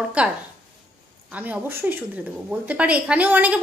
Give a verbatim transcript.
দরকার আমি অবশ্যই শুধরে দেবো বলতে পারে। এখানেও অনেকে